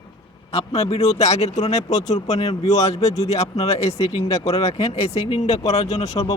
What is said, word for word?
আপনার ভিডিওতে আগের তুলনায় প্রচুর পরিমাণে ভিউ আসবে যদি আপনারা এই সেটিংটা করে রাখেন। এই সেটিংটা করার জন্য সর্ব